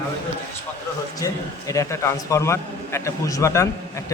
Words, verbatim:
জিনিসপত্র হচ্ছে এটা একটা ট্রান্সফরমার, একটা পুশ বাটন, একটা